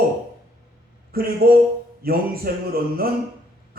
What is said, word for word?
그리고 영생을 얻는